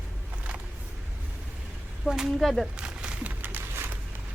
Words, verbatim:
പൊൻകതിർ